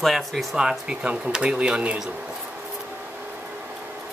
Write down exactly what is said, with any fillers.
last three slots become completely unusable.